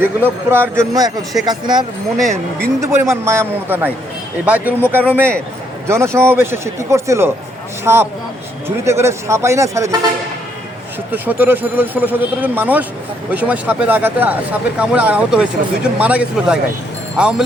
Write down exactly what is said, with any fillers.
যেগুলো পুরার জন্য এখন শেখ হাসিনার মনে বিন্দু পরিমাণ মায়া মমতা নাই। এই বাইতুল মোকাররমে জনসমাবেশে সে কী করছিল? সাপ ঝুড়িতে করে সাপ আইনা ছাড়ে দিচ্ছিল। সতেরো সতেরো ষোলো সতেরো জন মানুষ ওই সময় সাপের আঘাতে সাপের কামড়ে আহত হয়েছিল, দুইজন মারা গেছিল জায়গায়। আওয়ামী